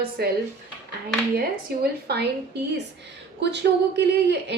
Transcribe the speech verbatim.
yourself and yes, you will find peace. कुछ लोगों के लिए ये